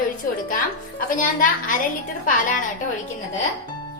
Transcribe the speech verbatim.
ഒഴിച്ചു കൊടുക്കാം. അപ്പൊ ഞാൻ എന്താ അര ലിറ്റർ പാലാണ് കേട്ടോ ഒഴിക്കുന്നത്.